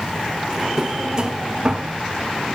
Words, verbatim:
(no speech)